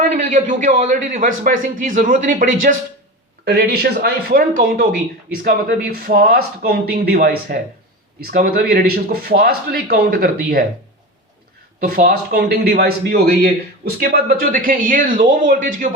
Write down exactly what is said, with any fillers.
नहीं मिल गया क्योंकि ऑलरेडी रिवर्स बायसिंग थी, जरूरत नहीं पड़ी, जस्ट रेडिएशंस आई फौरन काउंट होगी। इसका मतलब ये फास्ट काउंटिंग डिवाइस है, इसका मतलब ये रेडिएशंस को फास्टली काउंट करती है, तो फास्ट काउंटिंग डिवाइस भी हो गई है। उसके बाद बच्चों देखें ये लो वोल्टेज के ऊपर